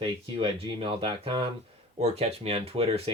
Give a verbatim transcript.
faq at gmail dot com, or catch me on Twitter,